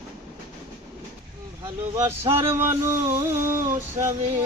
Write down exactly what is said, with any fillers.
ভালোবাসার মানুষ আমি।